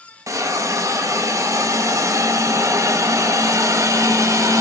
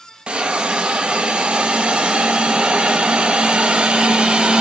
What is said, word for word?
(no speech)